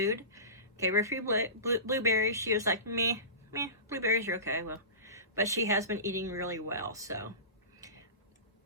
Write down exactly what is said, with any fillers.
food. Gave her a few blue, blue, blueberries. She was like, meh, meh, blueberries are okay. Well, but she has been eating really well, so.